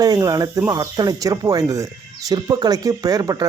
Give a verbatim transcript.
ஆலயங்கள் அனைத்துமே அத்தனை சிறப்பு வாய்ந்தது. சிற்பக்கலைக்கு பெயர் பெற்ற